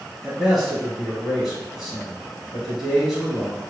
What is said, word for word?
At best it would be a race with the sun, but the days were long,